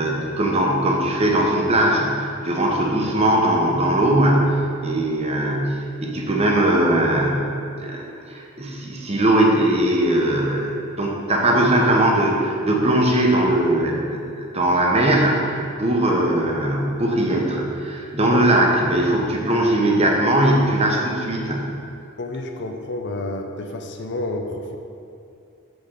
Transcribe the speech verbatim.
euh, comme, dans, comme tu fais dans une plage. Tu rentres doucement dans, dans l'eau et, euh, et tu peux même, euh, si, si l'eau est, euh, donc t'as pas besoin vraiment de, de plonger dans, le, dans la mer pour, euh, pour y être. Dans le lac, ben, il faut que tu plonges immédiatement et que tu lâches tout de suite. Oui, je comprends, bah, t'es facilement